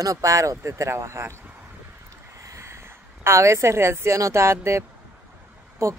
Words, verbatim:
no paro de trabajar. A veces reacciono tarde